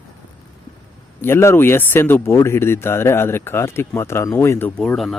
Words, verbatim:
ಎಲ್ಲರೂ ಎಸ್ ಎಂದು ಬೋರ್ಡ್ ಹಿಡಿದಿದ್ದಾರೆ, ಆದರೆ ಕಾರ್ತಿಕ್ ಮಾತ್ರ ನೋ ಎಂದು ಬೋರ್ಡ್ ಅನ್ನು